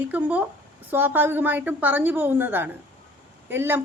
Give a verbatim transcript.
ഇരിക്കുമ്പോൾ സ്വാഭാവികമായിട്ടും പറഞ്ഞു പോകുന്നതാണ്. എല്ലാം